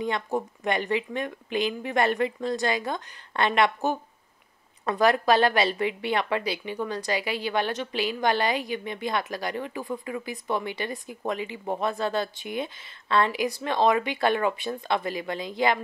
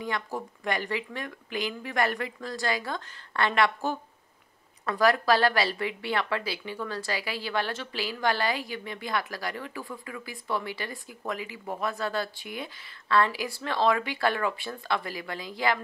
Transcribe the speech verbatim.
आपको वेलवेट में प्लेन भी वेलवेट मिल जाएगा एंड आपको वर्क वाला वेलवेट भी यहाँ पर देखने को मिल जाएगा। ये वाला जो प्लेन वाला है ये मैं अभी हाथ लगा रही हूँ, टू फिफ्टी रुपीज़ पर मीटर। इसकी क्वालिटी बहुत ज़्यादा अच्छी है एंड इसमें और भी कलर ऑप्शंस अवेलेबल हैं। ये